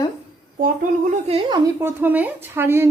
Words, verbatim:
পটলগুলোকে আমি প্রথমে ছাড়িয়ে